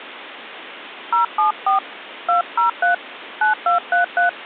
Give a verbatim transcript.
(no speech)